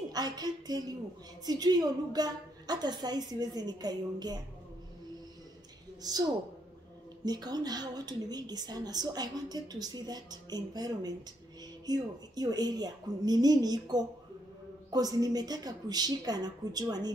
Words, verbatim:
I can't tell you. Sijui hiyo lugha hata sahi siwezi nikaiongea. So nikaona hawa watu ni wengi sana. So I wanted to see that environment. Hiyo hiyo area ni nini iko? Cause nimetaka kushika na kujua nini